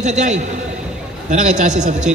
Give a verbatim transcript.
Tenang kay chassis sa